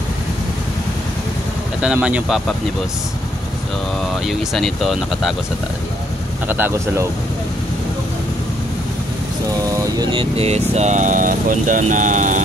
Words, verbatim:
Ito naman yung pop-up ni boss. So yung isa nito nakatago sa nakatago sa loob. So unit is uh, Honda na